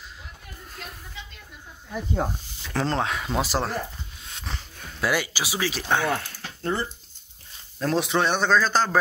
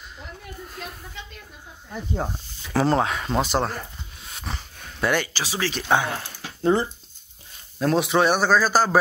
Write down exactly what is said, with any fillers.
Aqui, ó. Vamos lá, mostra lá. Pera aí, deixa eu subir aqui. Ah. Mostrou elas, agora já tá aberto.